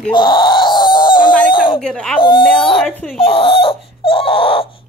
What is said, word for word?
Somebody come get her. I will mail her to you.